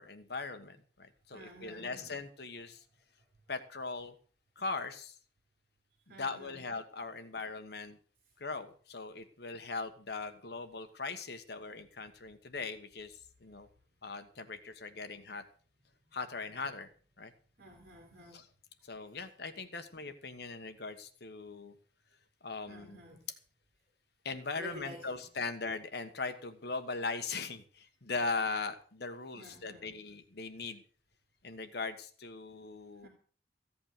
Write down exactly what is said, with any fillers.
our environment, right? So if we Mm-hmm. lessen to use petrol cars, that will Mm-hmm. help our environment grow. So it will help the global crisis that we're encountering today, which is, you know, uh, temperatures are getting hot, hotter and hotter, right? Mm-hmm. So yeah, I think that's my opinion in regards to um, Mm-hmm. environmental Regulation. standard and try to globalizing the the rules that Mm-hmm. they they need in regards to